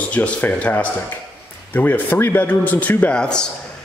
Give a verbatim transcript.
just fantastic. Then we have three bedrooms and two baths.